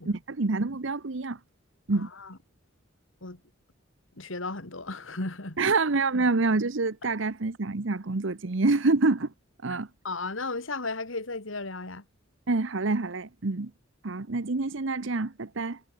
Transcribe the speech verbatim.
每个品牌的目标不一样。嗯，啊，我学到很多。没有没有没有，就是大概分享一下工作经验。嗯，好，那我们下回还可以再接着聊呀。哎，好嘞好嘞，嗯，好，那今天先到这样，拜拜。